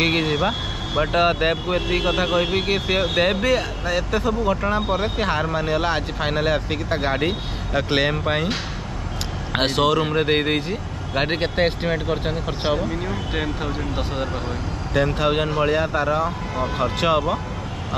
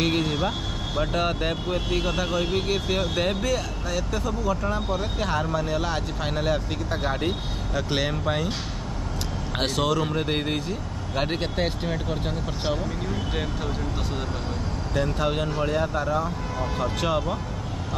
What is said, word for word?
But they've को ये कथा कहि कि देव भी एत सब घटना पर सी हार मानिगला। आज फाइनाली आसिक गाड़ी क्लेम शोरूम रे दे देइछि। गाड़ी केते एस्टिमेट करछन खर्च हो मिनिमम टेन थाउजेंड दस हजार टेन थाउजेंड भाया तार खर्च हम